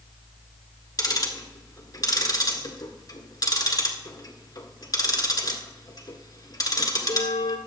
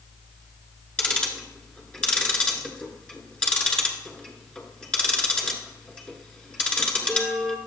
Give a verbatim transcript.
(no speech)